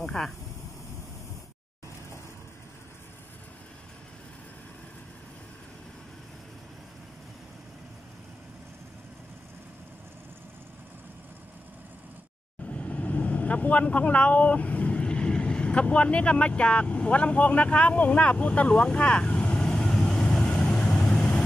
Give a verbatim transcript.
ค่ะขบวนของเราขบวนนี้ก็มาจากหัวลำโพงนะคะมุ่งหน้าภูตะหลวงค่ะ